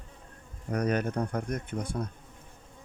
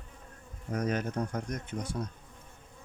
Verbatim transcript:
Yayladan farkı yok ki, baksana.